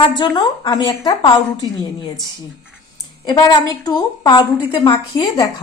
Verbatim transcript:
তার জন্য আমি একটা পাউরুটি নিয়ে নিয়েছি। এবার আমি একটু পাউরুটিতে মাখিয়ে দেখা